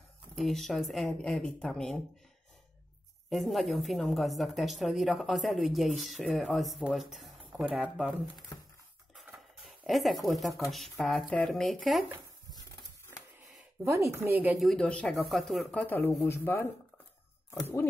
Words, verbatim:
és az E-vitamin. Ez nagyon finom, gazdag testradír, az elődje is az volt korábban. Ezek voltak a spá termékek. Van itt még egy újdonság a katalógusban, az